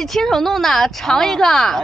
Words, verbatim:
亲手弄的，尝一个。